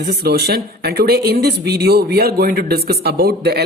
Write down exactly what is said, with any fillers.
This is Roshan, and today in this video we are going to discuss about the